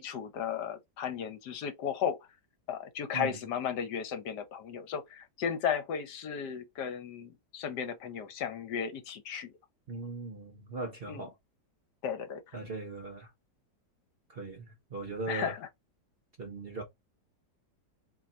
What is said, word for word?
础的攀岩知识过后，呃，就开始慢慢的约身边的朋友，所以现在会是跟身边的朋友相约一起去。嗯，那挺好。嗯、对对对。那这个可以，我觉得真绕。